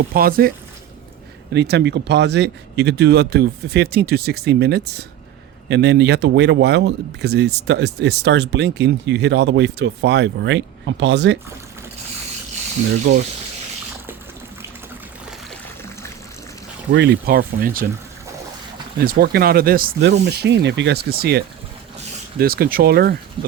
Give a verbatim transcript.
Pause it. Anytime you can pause it, you could do up to fifteen to sixteen minutes, and then you have to wait a while because it, st it starts blinking. You hit all the way to a five. All right, unpause it, and there it goes. Really powerful engine, and it's working out of this little machine. If you guys can see it, this controller, the